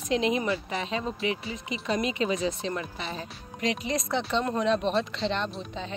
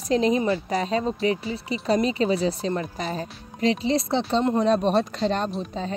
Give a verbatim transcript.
से नहीं मरता है, वो प्लेटलेट्स की कमी की वजह से मरता है। प्लेटलेट्स का कम होना बहुत ख़राब होता है।